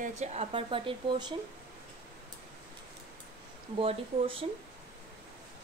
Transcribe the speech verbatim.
আছে আপার পার্টের portion, body portion,